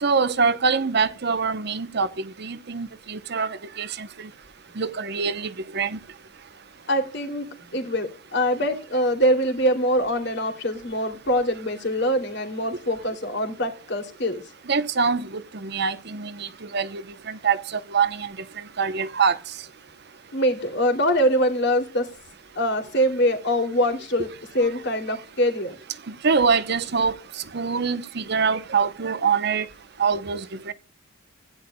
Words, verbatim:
So, circling back to our main topic, do you think the future of education will look really different? I think it will. I bet uh, there will be a more online options, more project-based learning, and more focus on practical skills. That sounds good to me. I think we need to value different types of learning and different career paths. Me too. Uh, not everyone learns the s- uh, same way or wants to same kind of career. True, I just hope schools figure out how to honor all those different.